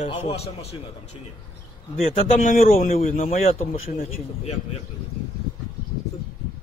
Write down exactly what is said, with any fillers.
А ваша машина там чи ні? Де? Та там номеров не видно, моя там машина чи ні. Як, як не видно?